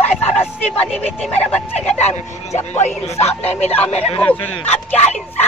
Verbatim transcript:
पैसा रस्सी बनी हुई थी मेरे बच्चे के टाइम, जब कोई इंसाफ नहीं मिला मेरे को, अब क्या इंसाफ